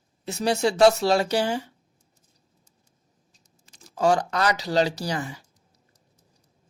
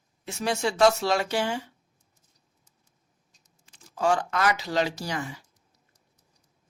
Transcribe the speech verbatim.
इसमें से दस लड़के हैं और आठ लड़कियां हैं।